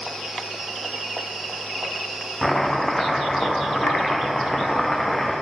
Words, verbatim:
(no speech)